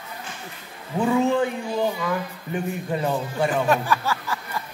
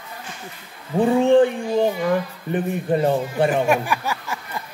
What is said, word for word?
Buruay yung ah, langi galaw, karawal.